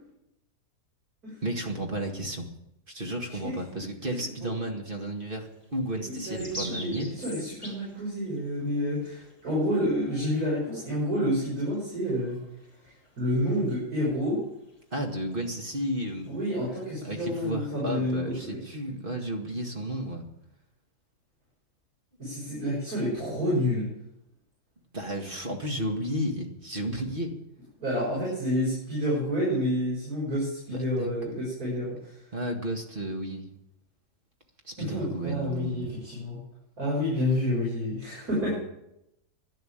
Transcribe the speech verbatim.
Mec, je comprends pas la question. Je te jure, je comprends pas. Parce que quel Spider-Man vient d'un univers où Gwen Stacy a des pouvoirs La d'araignée? question, elle est super mal posée. euh, mais euh, en gros, euh, j'ai vu la réponse. Et en gros, le, ce qu'il demande, c'est euh, le nom de héros. Ah, de Gwen Stacy euh, Oui, en tant que avec les Spider-Man. pouvoirs. Enfin, Hop, de. euh, je sais plus. Ah, j'ai oublié son nom, moi. c'est- c'est- la question, elle est trop nulle. Bah, je- en plus, j'ai oublié. J'ai oublié. Bah alors, en fait, c'est Spider-Gwen, mais sinon Ghost Bah, Spider. euh, d'accord. Ghost Spider. Ah, Ghost, euh, oui. Spider-Gwen. Ah oui, effectivement. Ah oui, bien vu, oui.